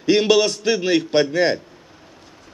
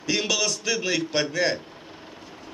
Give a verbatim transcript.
Им было стыдно их поднять.